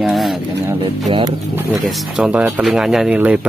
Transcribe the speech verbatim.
Ya, yang lebar, ya guys. Contohnya telinganya ini lebar.